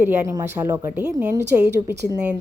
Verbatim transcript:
బిర్యానీ మసాలా ఒకటి. నేను చేయి చూపించింది